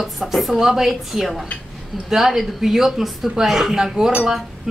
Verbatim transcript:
В слабое тело, давит, бьет, наступает на горло.